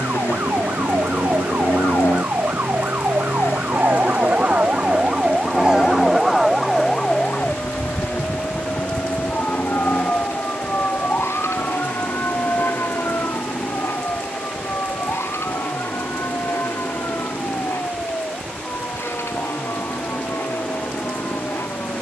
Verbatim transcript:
(no speech)